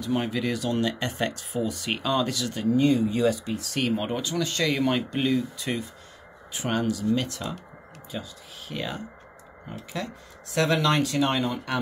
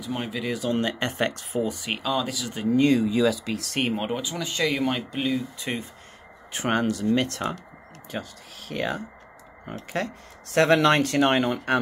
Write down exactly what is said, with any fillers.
My videos on the F X four C R. This is the new U S B C model. I just want to show you my Bluetooth transmitter just here. Okay, seven ninety-nine on Amazon.